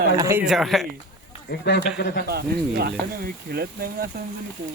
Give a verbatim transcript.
खेळत नाही असं